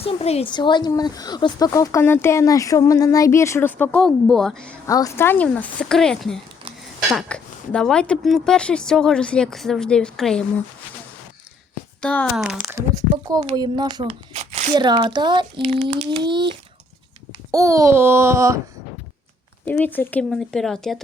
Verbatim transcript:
Всім привіт! Сьогодні в мене розпаковка на те, що в мене найбільше розпаковок було, а останнє в нас секретне. Так, давайте ну, перше з цього ж, як завжди, відкриємо. Так, розпаковуємо нашого пірата і... О! Дивіться, який в мене пірат. Я